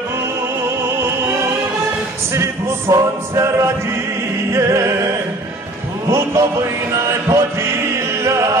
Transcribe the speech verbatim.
Світло сонця радіє, луковина й Поділля,